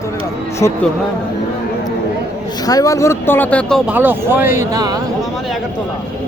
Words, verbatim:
সত্তর না? সাইওয়াল গরুর তলা তো এত ভালো হয় না।